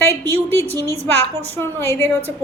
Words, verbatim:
তাই বিউটির জিনিস বা আকর্ষণ এদের হচ্ছে